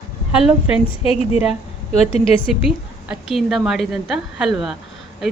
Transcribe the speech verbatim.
Hello friends, ಹೇಗಿದ್ದೀರಾ? ಇವತ್ತಿನ recipe ಅಕ್ಕಿಯಿಂದ ಮಾಡಿದಂಥ ಹಲ್ವಾ.